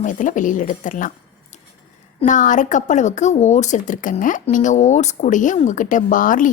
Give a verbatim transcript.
சமயத்தில் வெளியில் எடுத்துடலாம். நான் அரை கப் அளவுக்கு ஓட்ஸ் எடுத்துருக்கேங்க. நீங்கள் ஓட்ஸ் கூடயே உங்கள்கிட்ட பார்லி